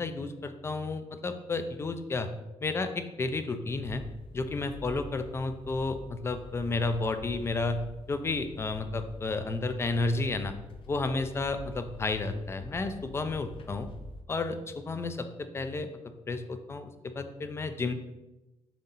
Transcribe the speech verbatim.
Use करता हूँ मतलब यूज़ क्या, मेरा एक डेली रूटीन है, जो कि मैं फ़ॉलो करता हूँ तो मतलब मेरा बॉडी मेरा जो भी अ, मतलब अंदर का एनर्जी है ना, वो हमेशा मतलब हाई रहता है। मैं सुबह में उठता हूँ और सुबह में सबसे पहले मतलब फ्रेश होता हूँ, उसके बाद फिर मैं जिम